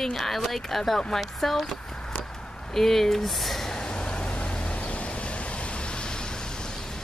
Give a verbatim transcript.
thing I like about myself is